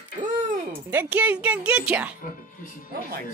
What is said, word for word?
Woo! That kid's gonna get ya. Oh my